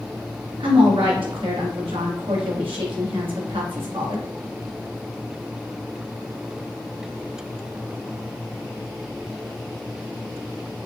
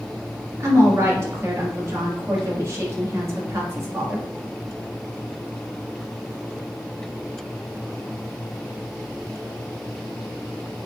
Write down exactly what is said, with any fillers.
"I'm all right," declared Uncle John, cordially shaking hands with Patsy's father.